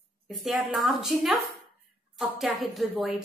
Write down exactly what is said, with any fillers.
If they are large enough, octahedral voids